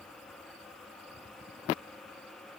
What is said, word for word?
(no speech)